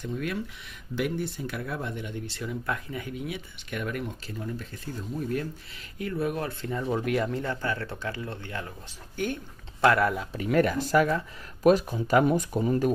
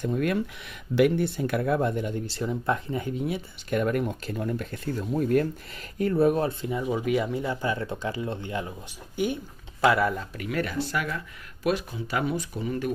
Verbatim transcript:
muy bien. Bendis se encargaba de la división en páginas y viñetas, que ahora veremos que no han envejecido muy bien, y luego al final volvía a Miller para retocar los diálogos. Y para la primera saga pues contamos con un